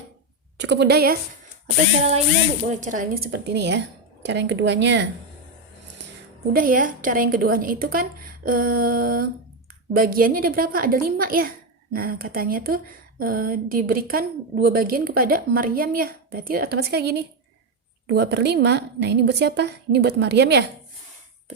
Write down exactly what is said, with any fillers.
Cukup mudah ya. Atau cara lainnya Bu, boleh cara lainnya seperti ini ya. Cara yang keduanya mudah ya. Cara yang keduanya itu kan eh, bagiannya ada berapa? Ada lima ya. Nah katanya tuh eh, diberikan dua bagian kepada Maryam ya. Berarti otomatis kayak gini, dua per lima. Nah ini buat siapa? Ini buat Maryam ya.